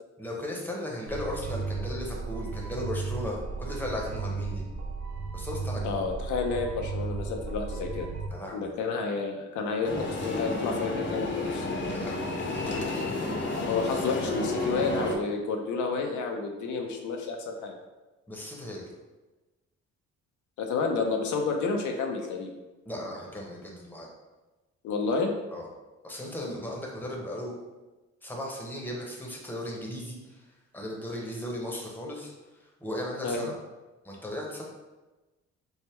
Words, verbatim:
لو كان استنى كان جاله ارسنال، كان جاله ليفربول، كان جاله برشلونه، كل الفرق اللي عايزين مهاجمين دي. بس هو استعجل. اه تخيل لعب برشلونة مثلا في الوقت زي كده، ده كان هي... كان هيطلع هيطلع في حتة تانية خالص. هو حظه وحش إن سيتي واقع وجوارديولا واقع والدنيا مش ماشية أحسن حاجة. بس السيتي هيكسب. أتمنى والله، بس هو جوارديولا مش هيكمل تقريبا. لا هيكمل جدد معاه. والله؟ اه اصل انت لما يبقى عندك مدرب بقاله سبع سنين جايب لك فيهم ستة دوري انجليزي، قلب الدوري الانجليزي دوري مصر خالص، ووقع منك أيوه. سنه، ما انت وقعت سنه.